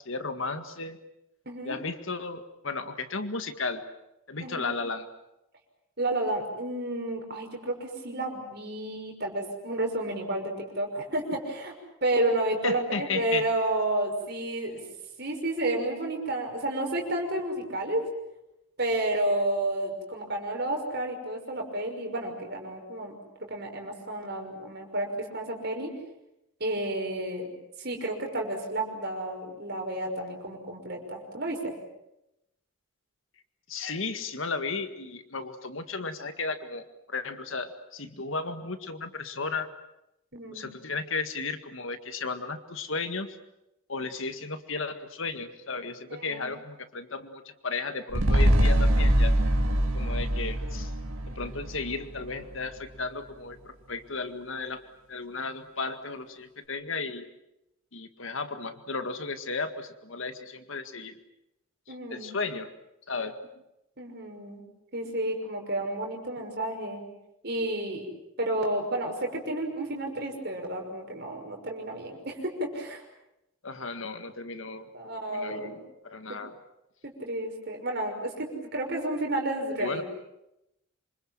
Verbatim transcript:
de romance. Uh-huh. ¿Y has visto? Bueno, aunque este es un musical. ¿Has visto La La Uh-huh. Land? La La Land. Mm, ay, yo creo que sí la vi, tal vez un resumen igual de TikTok, pero no vi toda la peli, pero sí, sí, sí, se ve muy bonita. O sea, no soy tanto de musicales, pero como ganó el Oscar y todo eso la peli, bueno, que ganó como, creo que me- Emma Stone la, la mejor actriz con esa peli, eh, sí, creo que tal vez la, la, la vea también como completa. ¿Tú la viste? Sí, sí me la vi y me gustó mucho el mensaje que da como, por ejemplo, o sea, si tú amas mucho a una persona, o sea, Ujú. tú tienes que decidir como de que si abandonas tus sueños o le sigues siendo fiel a tus sueños, ¿sabes? Yo siento que es algo como que enfrenta muchas parejas de pronto hoy en día también ya, como de que de pronto el seguir tal vez está afectando como el prospecto de alguna de las, de alguna de las dos partes o los sueños que tenga y, y pues, ajá, por más doloroso que sea, pues se toma la decisión pues de seguir el Ujú. sueño, ¿sabes? Ujú. Sí, sí, como que da un bonito mensaje. Y, pero bueno, sé que tiene un final triste, ¿verdad? Como que no, no termina bien. Ajá, no, no terminó, no terminó bien, Ay, para qué, nada. qué triste. Bueno, es que creo que son finales Y bueno, realistas.